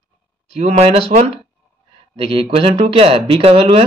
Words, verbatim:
Q minus one. देखिए equation two क्या है, बी का वैल्यू है